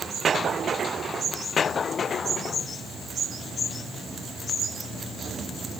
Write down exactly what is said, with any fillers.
(no speech)